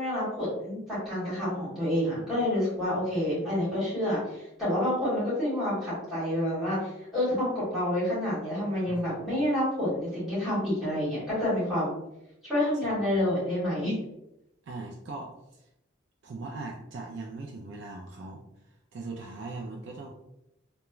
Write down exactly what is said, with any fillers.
ได้รับผลจากการกระทำของตัวเองอะ ก็เลยรู้สึกว่า โอเค อันเนี้ยก็เชื่อ แต่ว่าบางคนมันก็จะมีความขัดใจประมาณว่า เออ ทำกับเราไว้ขนาดเนี้ย ทำไมยังแบบไม่ได้รับผลในสิ่งที่ทำอีก อะไรอย่างเงี้ย ก็จะมีความช่วยทำงานเร็ว ๆ หน่อยได้ไหม? อา ก็ ผมว่าอาจจะยังไม่ถึงเวลาของเขา แต่สุดท้ายอะมันก็ต้อง